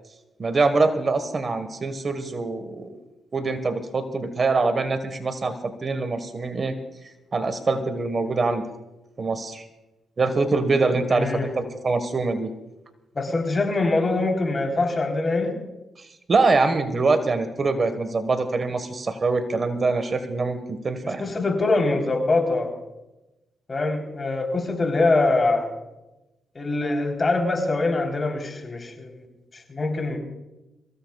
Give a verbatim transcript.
ما دي عبارة كلها أصلا عن سنسورز وكود أنت بتحطه بتهيأ العربية إنها تمشي مثلا على الخطين اللي مرسومين إيه على الأسفلت اللي موجودة عندك في مصر. دي الخطوط البيضاء اللي أنت عارفها اللي أنت بتشوفها مرسومة دي. بس انت شايف ان الموضوع ده ممكن ما ينفعش عندنا هنا؟ لا يا عم دلوقتي يعني الطرق بقت متظبطة، طريق مصر الصحراوي الكلام ده أنا شايف إنها ممكن تنفع مش يعني. قصة الطرق المتظبطة، فاهم؟ آه، قصة اللي هي اللي انت عارف بقى السواقين عندنا مش مش مش ممكن